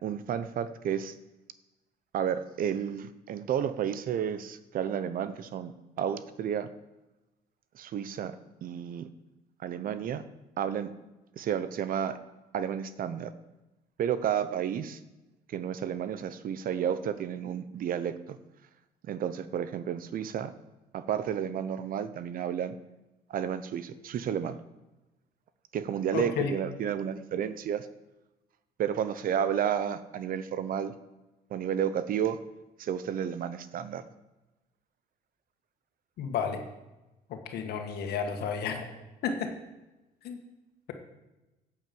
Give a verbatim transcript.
un fun fact que es, a ver, el- en todos los países que hablan alemán, que son Austria, Suiza y Alemania, hablan, se habla- se llama alemán estándar, pero cada país que no es Alemania, o sea, Suiza y Austria, tienen un dialecto. Entonces, por ejemplo, en Suiza, aparte del alemán normal, también hablan alemán suizo, suizo-alemán, que es como un Ok, dialecto, tiene, tiene algunas diferencias, pero cuando se habla a nivel formal o a nivel educativo, se usa el alemán estándar. vale. Ok, no, ni idea, no sabía.